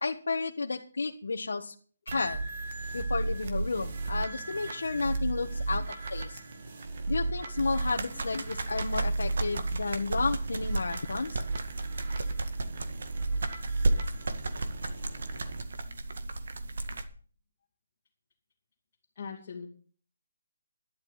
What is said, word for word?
I pair it with a quick visual scare before leaving a room, uh, just to make sure nothing looks out of place. Do you think small habits like this are more effective than long cleaning marathons? Absolutely.